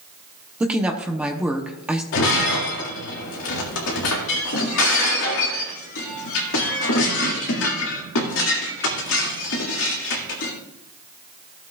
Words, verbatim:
Looking up from my work, I...